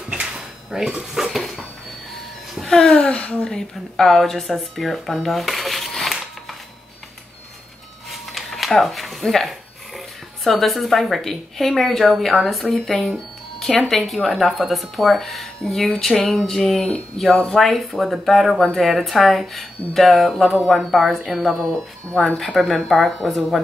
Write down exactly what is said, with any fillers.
right? Holiday bundle. Oh, it just says spirit bundle. Oh, okay. So this is by Ricky. Hey Mary Jo, we honestly think can't thank you enough for the support. You changing your life for the better one day at a time. The level one bars and level one peppermint bark was a one